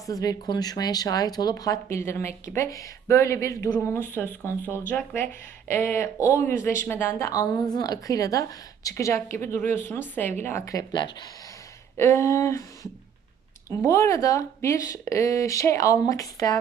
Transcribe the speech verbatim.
bir konuşmaya şahit olup had bildirmek gibi böyle bir durumunuz söz konusu olacak ve e, o yüzleşmeden de alnınızın akıyla da çıkacak gibi duruyorsunuz sevgili akrepler. E, bu arada bir e, şey almak isteyen